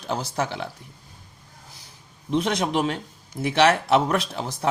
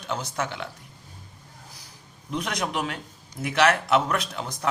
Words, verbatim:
अवस्था कहलाती है। दूसरे शब्दों में निकाय अवभ्रष्ट अवस्था